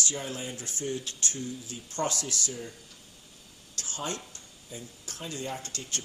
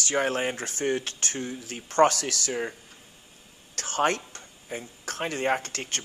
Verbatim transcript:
G I land referred to the processor type and kind of the architecture